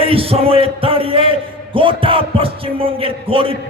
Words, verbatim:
এই সময়ে দাঁড়িয়ে গোটা পশ্চিমবঙ্গের গরিব